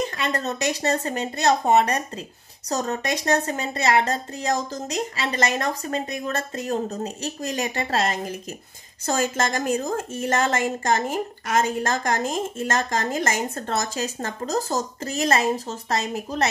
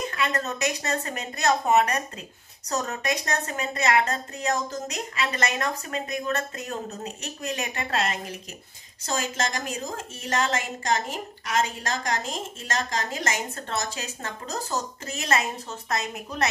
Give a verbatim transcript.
and rotational symmetry of order three. So rotational symmetry order three అవుతుంది and line of symmetry కూడా three ఉంటుంది equilateral triangle కి. So ఇట్లాగా మీరు ఇలా లైన్ కానీ ఆర్ ఇలా కానీ ఇలా కానీ లైన్స్ డ్రా చేసినప్పుడు సో త్రీ లైన్స్ వస్తాయి మీకు.